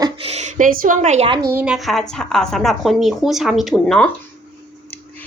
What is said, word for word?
ในช่วงระยะนี้นะคะสำหรับคนมีคู่ชาวมิถุนเนาะ